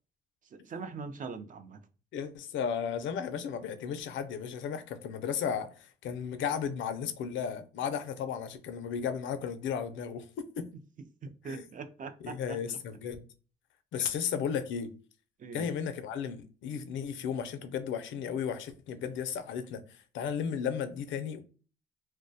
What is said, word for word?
س- سامح نون شالنت عامة. لسه سامح يا باشا ما بيعتمدش حد يا باشا. سامح كان في المدرسة كان مجعبد مع الناس كلها ما عدا احنا طبعا، عشان كان لما بيجعبد معانا كنا نديله على دماغه. ايه يا لسه بجد. بس لسه بقول لك ايه، جاي ايه. منك يا معلم نيجي نيجي في يوم، عشان انتوا بجد وحشني قوي، وحشتني بجد لسه قعدتنا. تعالى نلم اللمه دي تاني،